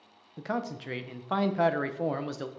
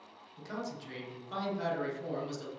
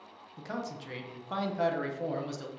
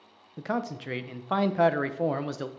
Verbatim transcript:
The concentrate in fine powdery form was